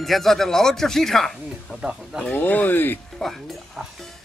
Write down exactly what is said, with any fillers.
今天做的老猪皮肠，嗯，好的好的。哦，哇呀。